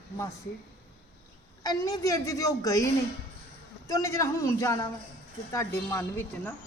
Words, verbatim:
ਮਾਸੀ ਇੰਨੀ ਦੇਰ ਦੀ ਤੇ ਉਹ ਗਈ ਨਹੀਂ ਤੇ ਉਹਨੇ ਜਿਹੜਾ ਹੁਣ ਜਾਣਾ ਵਾ ਤੇ ਤੁਹਾਡੇ ਮਨ ਵਿੱਚ ਨਾ